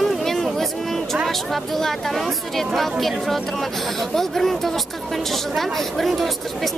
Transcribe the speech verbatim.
Мен өзімнің Жұмашев Абдулла атамның суретін алып келіп отырмын. Ол бір мың тоғыз жүз қырық бірінші жылдан бір мың тоғыз жүз қырық бесінші